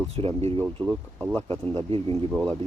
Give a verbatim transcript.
süren bir yolculuk Allah katında bir gün gibi olabilir.